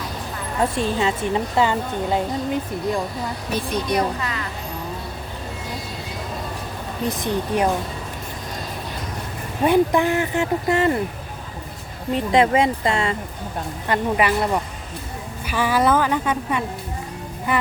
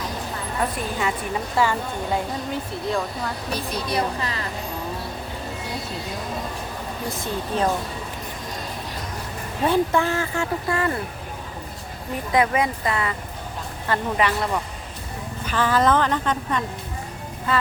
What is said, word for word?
เอาสีหาสีน้ำตาลสีอะไรนั่นมีสีเดียวใช่ไหมมีสีเดียวค่ะอ๋อมีสีเดียวแว่นตาค่ะทุกท่านมีแต่แว่นตาพันหูดังแล้วบอกพาเลาะนะคะทุกท่าน